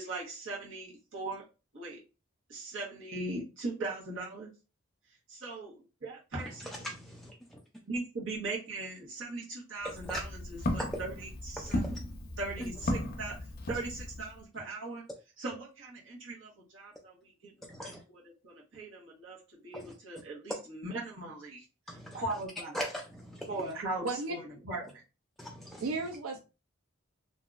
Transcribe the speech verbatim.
like seventy-four, wait, seventy-two thousand dollars. So that person needs to be making seventy-two thousand dollars is what, thirty-six dollars per hour. So what kind of entry level jobs are we giving them for that's going to pay them enough to be able to at least minimally qualify for a house well, here, or an apartment? Here's what's